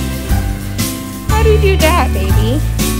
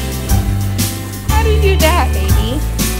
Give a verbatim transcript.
How do you do that, baby?